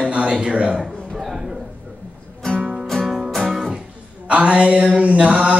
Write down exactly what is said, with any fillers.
Not a hero. I am not